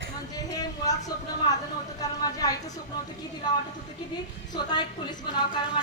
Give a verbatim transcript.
म्हणजे हे मुळात स्वप्न माझं नव्हतं, कारण माझ्या आईचं स्वप्न होतं की तिला वाटत होतं की ती स्वतः एक पोलीस बनावं, कारण